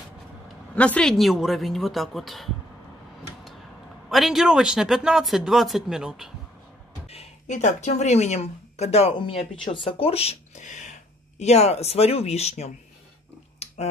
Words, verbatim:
на средний уровень, вот так вот. Ориентировочно пятнадцать-двадцать минут. Итак, тем временем, когда у меня печется корж, я сварю вишню.